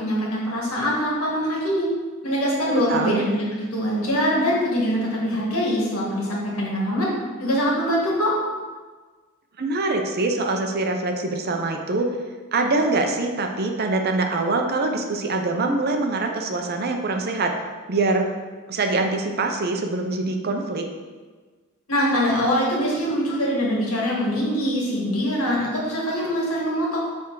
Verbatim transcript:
menyampaikan perasaan tanpa menghakimi, menegaskan bahwa perbedaan pendapat itu wajar dan kejujuran tetap dihargai selama disampaikan dengan hormat juga sangat membantu kok. Menarik sih soal sesi refleksi bersama itu. Ada nggak sih tapi tanda-tanda awal kalau diskusi agama mulai mengarah ke suasana yang kurang sehat, biar bisa diantisipasi sebelum jadi konflik? Nah, tanda awal itu biasanya muncul dari nada bicara yang meninggi, sindiran, atau ucapannya mulai saling memotong.